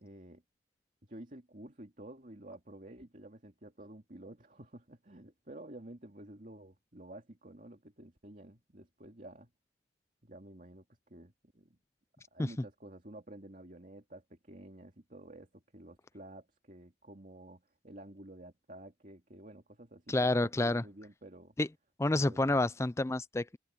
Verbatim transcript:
eh, yo hice el curso y todo y lo aprobé y yo ya me sentía todo un piloto. Pero obviamente pues es lo, lo básico, ¿no? Lo que te enseñan. Después ya, ya me imagino pues que eh, hay muchas cosas. Uno aprende en avionetas pequeñas y todo esto, que los flaps, que como el ángulo de ataque, que bueno, cosas así que no Claro, entiendo claro. muy bien, pero, Sí, uno se pero pone sí. bastante más técnico.